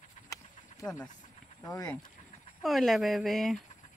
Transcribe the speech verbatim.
¿Qué onda? ¿Todo bien? Hola, bebé.